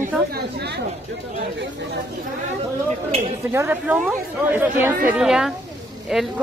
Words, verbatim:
El señor de plomo es quien sería el